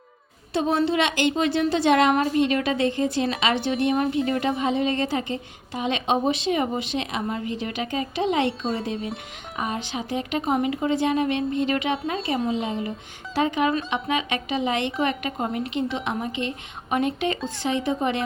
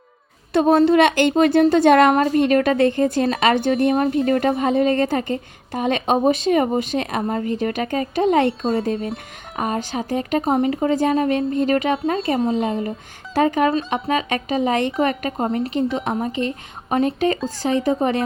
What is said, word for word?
তো বন্ধুরা এই পর্যন্ত যারা আমার ভিডিওটা দেখেছেন আর যদি আমার ভিডিওটা ভালো লেগে থাকে তাহলে অবশ্যই অবশ্যই আমার ভিডিওটাকে একটা লাইক করে দেবেন আর সাথে একটা কমেন্ট করে জানাবেন ভিডিওটা আপনার কেমন লাগলো। তার কারণ আপনার একটা লাইক ও একটা কমেন্ট কিন্তু আমাকে অনেকটাই উৎসাহিত করে।